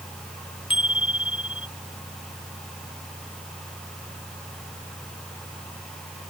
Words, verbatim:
(no speech)